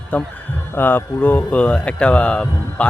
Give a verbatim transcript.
একদম পুরো একটা